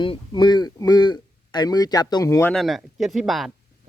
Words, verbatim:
มือมือไอ้มือจับตรงหัวนั่นน่ะเจ็ดสิบบาท